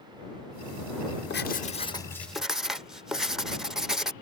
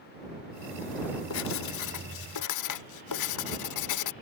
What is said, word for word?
(no speech)